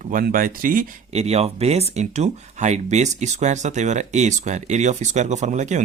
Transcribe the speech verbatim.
one by three area of base into height base square छ त्यही भएर a square area of square को formula के हुन्छ